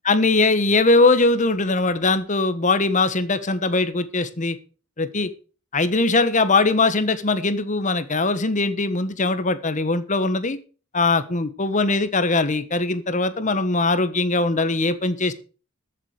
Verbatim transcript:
అన్ని ఏ ఏవేవో చెబుతూ ఉంటుందనమాట. దాంతో బాడీ మాస్ ఇండెక్స్ అంతా బయటకొచ్చేస్తుంది. ప్రతి ఐదు నిమిషాలకి ఆ బాడీ మాస్ ఇండెక్స్ మనకెందుకు? మనకు కావాల్సిందేంటి? ముందు చెమట పట్టాలి. ఒంట్లో ఉన్నది ఆహ్, హ్మ్, కొవ్వనేది కరగాలి. కరిగిన తర్వాత మనం ఆరోగ్యంగా ఉండాలి. ఏ పని చేసి